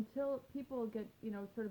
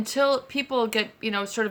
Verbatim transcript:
until people get, you know, sort of